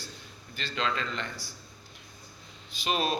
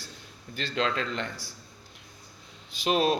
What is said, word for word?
these dotted lines. So